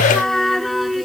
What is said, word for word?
(no speech)